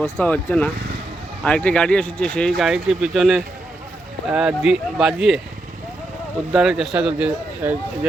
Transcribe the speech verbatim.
অবস্থা হচ্ছে না। আরেকটি গাড়ি এসেছে, সেই গাড়িটি পিছনে বাজিয়ে উদ্ধারের চেষ্টা চলছে।